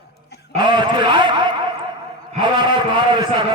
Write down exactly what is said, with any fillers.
और हमारा